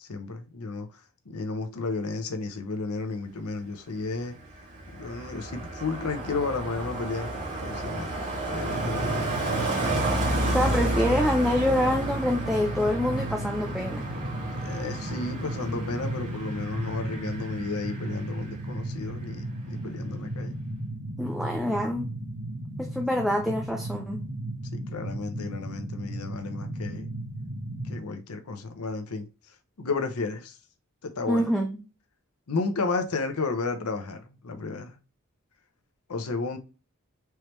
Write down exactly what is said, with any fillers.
siempre. Yo no, yo no muestro la violencia, ni soy peleonero, ni mucho menos. Yo soy, eh, yo, no, yo soy full tranquilo para ponerme a pelear. O sea, ¿prefieres andar llorando frente de todo el mundo y pasando pena? Eh, sí, pasando pena, pero por lo menos no arriesgando mi vida ahí peleando con desconocidos ni, ni peleando en la calle. Bueno, ya, esto es verdad, tienes razón. Sí, claramente, claramente mi vida vale más que, que cualquier cosa. Bueno, en fin, ¿tú qué prefieres? Este está bueno. Uh-huh. Nunca más tener que volver a trabajar, la primera. O segundo,